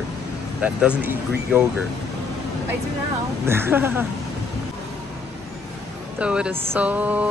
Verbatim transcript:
that doesn't eat Greek yogurt. I do now. So it is so